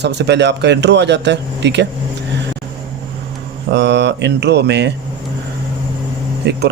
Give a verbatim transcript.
सबसे पहले आपका इंट्रो आ जाता है, ठीक है। इंट्रो में एक